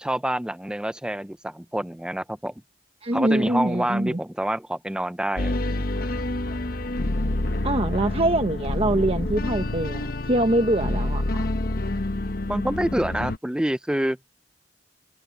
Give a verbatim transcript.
เช่าบ้านหลังหนึ่งแล้วแชร์กันอยู่ สาม คน อย่างเงี้ยนะครับผม เขาก็อือฮึ จะมีห้องว่างที่ผๆ ๆ มสามารถขอไปนอนได้ อ้อ แล้วถ้าอย่างเงี้ย เราเรียนที่ไทเปอะ เที่ยวไม่เบื่อแล้วเหรอคะ? มันก็ไม่เบื่อนะครับคุณลี่ คือ